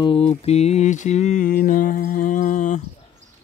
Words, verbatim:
Pijina